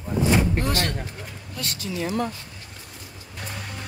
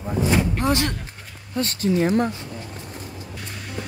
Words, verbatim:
啊是，那是今年吗？